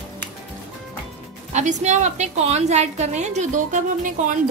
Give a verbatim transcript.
अब इसमें हम अपने कॉर्न्स ऐड कर रहे हैं। जो दो कप हमने कॉर्न